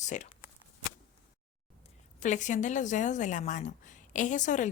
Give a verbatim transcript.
cero. Flexión de los dedos de la mano. Eje sobre el